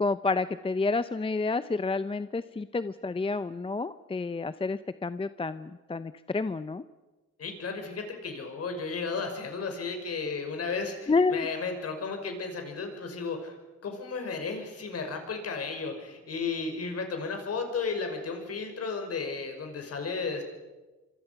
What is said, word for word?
como para que te dieras una idea si realmente sí te gustaría o no, eh, hacer este cambio tan tan extremo, ¿no? Sí, claro, y fíjate que yo yo he llegado a hacerlo así de que una vez me me entró como que el pensamiento intrusivo, ¿cómo me veré si me rapo el cabello? Y y me tomé una foto y le metí un filtro donde donde sales